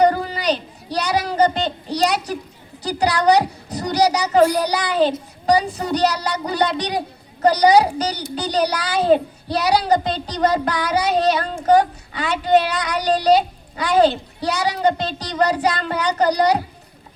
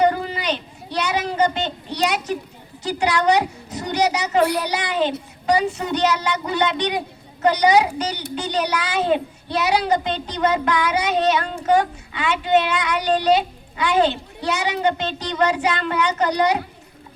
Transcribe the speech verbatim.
करू नये. या रंगपे या चित्रावर सूर्य दाखवलेला आहे, पण सूर्याला गुलाबी कलर दिलेला आहे. या रंगपेटीवर बारा हे अंक आठ वेळा आलेले आहे. या रंगपेटीवर जांभळा कलर